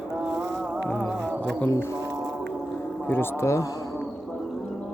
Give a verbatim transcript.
যখন ফেরেশতা